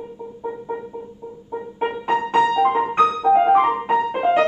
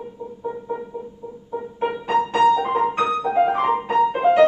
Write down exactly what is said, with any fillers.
(no speech)